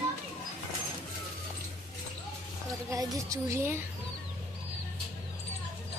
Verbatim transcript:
और गाइस चूजे हैं।